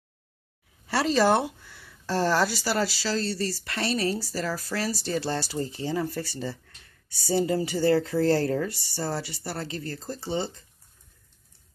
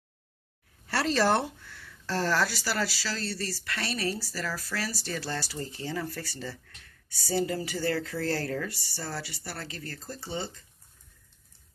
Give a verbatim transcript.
Howdy, y'all. Uh, I just thought I'd show you these paintings that our friends did last weekend. I'm fixing to send them to their creators, so I just thought I'd give you a quick look.